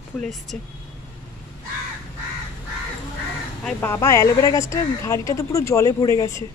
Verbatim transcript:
ফুল এসছে। আর বাবা অ্যালোভেরা গাছটার ঘাড়িটা তো পুরো জলে ভরে গেছে।